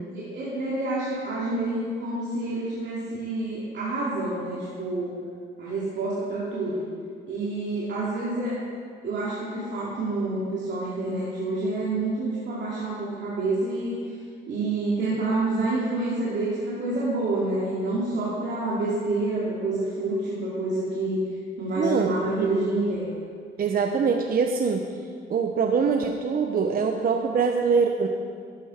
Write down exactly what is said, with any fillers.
E ele ele acha age meio como se ele tivesse a razão, né, tipo, a resposta pra tudo. E às vezes é eu acho que o que falta no pessoal da internet hoje é muito, tipo, abaixar um pouco a cabeça e e tentar usar a influência deles pra coisa boa, né, e não só pra besteira, pra coisa fútil, pra coisa que não vai Não, somar pra vida de ninguém. exatamente. E assim, o problema de tudo é o próprio brasileiro,